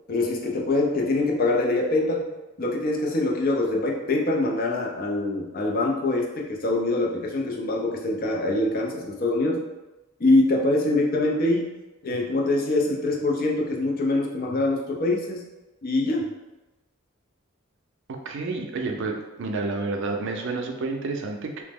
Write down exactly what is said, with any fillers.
Pero si es que te pueden, te tienen que pagar de ahí a PayPal, lo que tienes que hacer, lo que yo hago es de Pay- PayPal mandar a- al, al banco este que está unido a la aplicación, que es un banco que está en, Ca- ahí en Kansas, en Estados Unidos, y te aparece directamente ahí. Eh, como te decía, es el tres por ciento, que es mucho menos que mandar a nuestros países, y ya. Ok, oye, pues mira, la verdad me suena súper interesante.